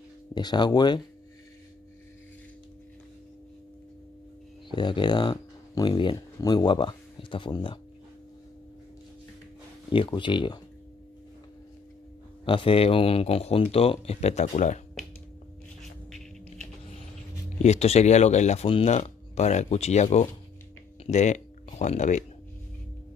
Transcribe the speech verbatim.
desagüe. Queda, queda muy bien, muy guapa esta funda. Y el cuchillo. Hace un conjunto espectacular. Y esto sería lo que es la funda para el cuchillaco de Juan David.